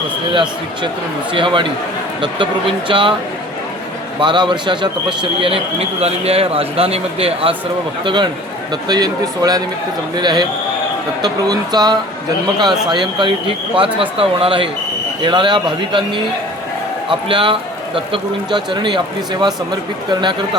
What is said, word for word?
असलेल्या श्री क्षेत्र नृसिंहवाडी दत्तप्रभूंच्या बारा वर्षाच्या तपश्चर्येने पुनीत झालेली आहे। राजधानीमध्ये आज सर्व भक्तगण दत्तजयंती सोहळ्यानिमित्त जमलेले आहेत। दत्तप्रभूंचा जन्मकाळ सायंकाळी ठीक पाच वाजता होणार आहे। येणाऱ्या भाविकांनी आपल्या दत्तगुरूंच्या चरणी आपली सेवा समर्पित करण्याकरता